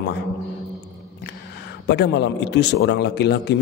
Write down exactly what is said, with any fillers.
Pada malam itu seorang laki-laki